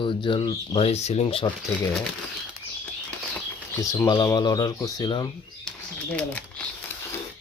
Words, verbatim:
উজ্জ্বল ভাই ceiling shop থেকে কিছু মালামাল অর্ডার করছিলাম,